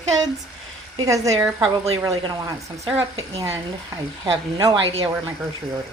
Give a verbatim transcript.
kids because they're probably really going to want some syrup, and I have no idea where my grocery order